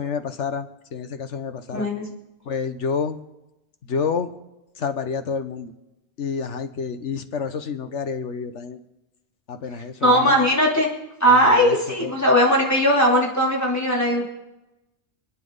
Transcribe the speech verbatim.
a mí me pasara, si en ese caso a mí me pasara, pues yo, yo salvaría a todo el mundo. Y, ajá, y que, y, pero eso sí, no quedaría vivo yo también. Apenas eso. No, imagínate. Ay, sí, o sea, voy a morirme yo, voy a morir toda mi familia, van a ir.